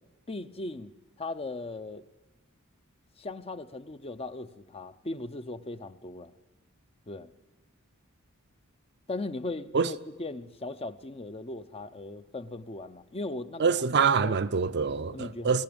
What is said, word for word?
毕竟它的相差的程度只有到二十趴，并不是说非常多了，对。但是你会因为这件小小金额的落差而愤愤不安嘛？因为我那二十趴还蛮多的哦，二十